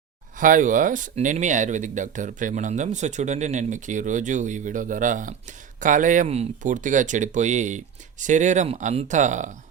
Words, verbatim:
Hi was నేను మీ ayurvedic doctor Premanandam. So చూడండి, నేను మీకు ఈరోజు ఈ వీడియో ద్వారా కాలేయం పూర్తిగా చెడిపోయి శరీరం అంతా